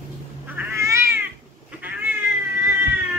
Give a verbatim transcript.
(no speech)